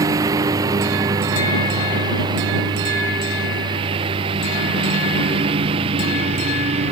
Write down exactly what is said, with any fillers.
(no speech)